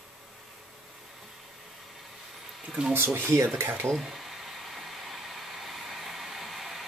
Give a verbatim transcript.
You can also hear the kettle.